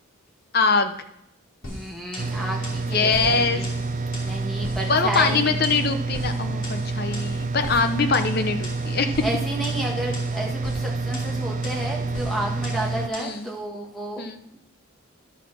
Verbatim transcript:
आग। हम्म, आग भी यस। नहीं पर वो पानी में तो नहीं डूबती ना। ओह परछाई, पर आग भी पानी में नहीं डूबती है। ऐसी नहीं, अगर ऐसे कुछ सब्सटेंसेस होते हैं जो आग में डाला जाए तो वो